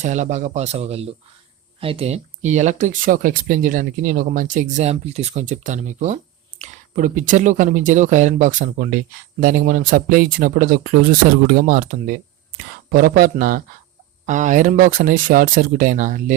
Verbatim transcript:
చాలా బాగా పాస్ అవ్వగలదు. అయితే ఈ ఎలక్ట్రిక్ షాక్ ఎక్స్ప్లెయిన్ చేయడానికి నేను ఒక మంచి ఎగ్జాంపుల్ తీసుకొని చెప్తాను మీకు. ఇప్పుడు పిక్చర్లో కనిపించేది ఒక ఐరన్ బాక్స్ అనుకోండి. దానికి మనం సప్లై ఇచ్చినప్పుడు అది ఒక క్లోజ్ సర్క్యూట్గా మారుతుంది. పొరపాటున ఆ ఐరన్ బాక్స్ అనేది షార్ట్ సర్క్యూట్ అయినా